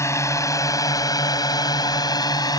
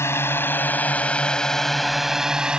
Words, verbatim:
(no speech)